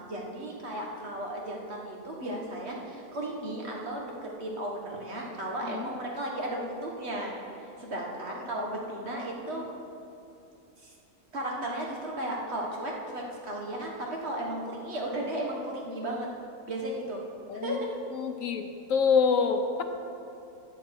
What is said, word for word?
Jadi kayak kalau jantan itu biasanya clingy atau deketin ownernya kalau emang mereka lagi ada butuhnya. Sedangkan kalau betina itu karakternya justru kayak kalau cuek cuek sekalian, tapi kalau emang clingy ya udah deh emang clingy banget. Biasanya gitu. Oh, gitu.